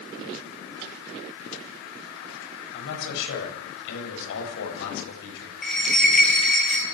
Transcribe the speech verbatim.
I'm not so sure. A was all for a console feature.